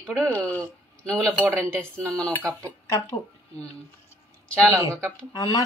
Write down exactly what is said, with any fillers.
ఇప్పుడు నువ్వుల పౌడర్ ఎంత వేస్తున్నాం మనం? ఒక కప్పు కప్పు చాలా ఒక కప్పు అమ్మ